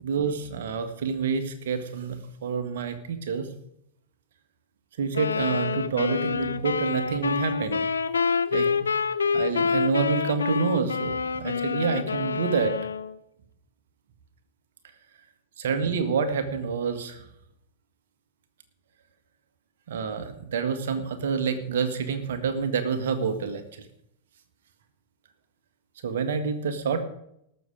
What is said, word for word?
because uh, feeling very scared for, for my teachers. So he said uh, to toilet in the hotel, nothing will happen. Like, I'll, and no one will come to know us. So I said, yeah, I can do that. Suddenly, what happened was uh, there was some other like girl sitting in front of me. That was her bottle actually. So when I did the shot,